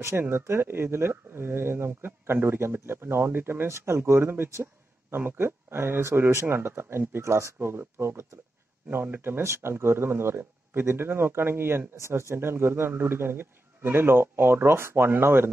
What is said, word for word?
പക്ഷെ ഇന്നത്തെ ഇതിൽ നമുക്ക് കണ്ടുപിടിക്കാൻ പറ്റില്ല. അപ്പോൾ നോൺ ഡിറ്റർമിനിസ്റ്റിക് അൽഗോരിതം വെച്ച് നമുക്ക് സൊല്യൂഷൻ കണ്ടെത്താം N P class പ്രോബ്ലത്തിൽ, non deterministic algorithm എന്ന് പറയുന്നത്. അപ്പോൾ ഇതിൻ്റെ നോക്കുകയാണെങ്കിൽ ഈ സെർച്ചിൻ്റെ അൽഗോരിതം കണ്ടുപിടിക്കുകയാണെങ്കിൽ ഇതിൻ്റെ ലോ ഓർഡർ ഓഫ് വണ്ണാണ് വരുന്നത്.